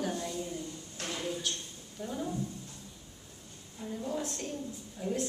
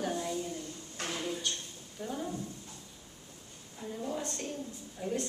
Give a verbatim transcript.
Da lei e le leggi, però no, alle uova sì,